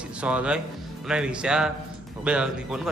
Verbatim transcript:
xịn sò đấy. Hôm nay mình sẽ bây giờ thì vẫn còn